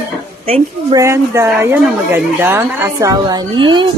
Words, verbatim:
Thank you, Brenda. Yan ang magandang asawa ni